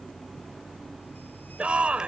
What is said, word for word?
Die!